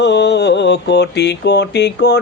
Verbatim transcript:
crore crore crore